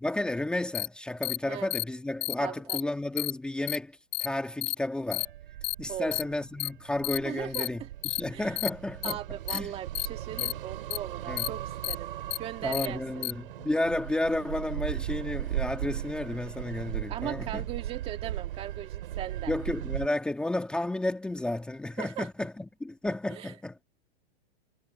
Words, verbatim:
Bak hele Rümeysa, şaka bir tarafa da bizde ku- artık Estağfurullah. kullanmadığımız bir yemek tarifi kitabı var. O. İstersen ben sana kargo ile göndereyim. Abi vallahi bir şey söyleyeyim mi? Bomba olur ha. Evet. Çok isterim. Gönder Tamam gelsin. gönderirim. Bir ara bir ara bana ma- şeyini e, adresini verdi ben sana göndereyim Ama tamam mı? kargo ücreti ödemem. Kargo ücreti senden. Yok yok merak etme. Onu tahmin ettim zaten.